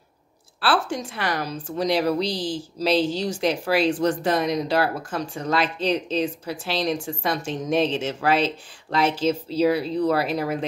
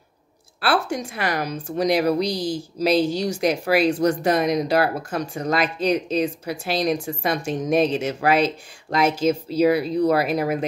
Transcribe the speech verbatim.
Oftentimes, whenever we may use that phrase, what's done in the dark will come to the light, it is pertaining to something negative, right? Like if you're you are in a relationship